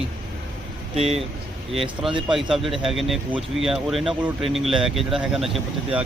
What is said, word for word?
ਤੇ ਇਸ ਤਰ੍ਹਾਂ ਦੇ ਭਾਈ ਸਾਹਿਬ ਜਿਹੜੇ ਹੈਗੇ ਨੇ ਕੋਚ ਵੀ ਆ ਔਰ ਇਹਨਾਂ ਕੋਲੋਂ ਟ੍ਰੇਨਿੰਗ ਲੈ ਕੇ ਜਿਹੜਾ ਹੈਗਾ ਨਸ਼ੇ ਪੱਤੇ ਤੇ ਆ